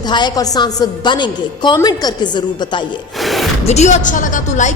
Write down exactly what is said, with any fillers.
विधायक और सांसद बनेंगे? कमेंट करके जरूर बताइए। वीडियो अच्छा लगा तो लाइक